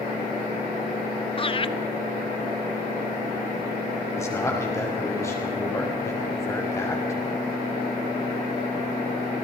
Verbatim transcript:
It's not a declaration of war, but an overt act.